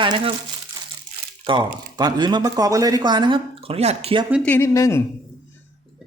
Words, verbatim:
นะครับก็ก่อนอื่นมาประกอบกันเลยดีกว่านะครับขออนุญาตเคลียร์พื้นที่นิดนึง